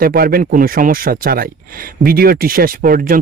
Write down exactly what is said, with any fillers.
পারবেন কোনো সমস্যা ছাড়াই। ভিডিওটি শেষ পর্যন্ত